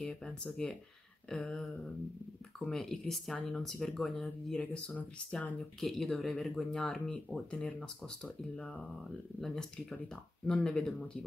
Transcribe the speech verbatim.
che penso che eh, come i cristiani non si vergognano di dire che sono cristiani, che io dovrei vergognarmi o tenere nascosto il, la mia spiritualità. Non ne vedo il motivo.